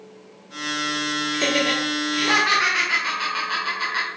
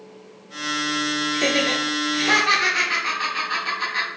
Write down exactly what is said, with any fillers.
(no speech)